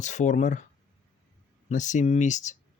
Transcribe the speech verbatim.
трансформер на сім місць.